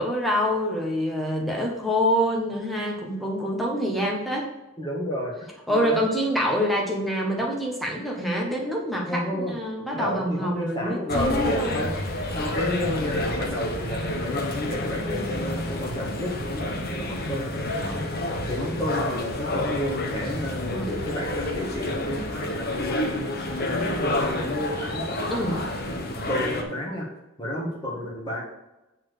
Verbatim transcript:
Ủa rau rồi ờ, để khô nữa ha, cũng cũng cũng tốn thời gian phết. Đúng rồi. Ủa rồi còn chiên đậu là chừng nào mình đâu có chiên sẵn được hả? Đến lúc mà Không, khách không, không. ờ, bắt đầu Đậu hòm thì hòm chiên rồi mới sẵn rồi chiên. à, sau cái khi làm bắt đầu thì là mình ngâm với lại bạn để một vài phút cũng là thì chúng tôi thì chúng tôi luôn sẽ giữ cái bạn đó thì sẽ Ừ. tuần một bán nha, mà đó một tuần mình bán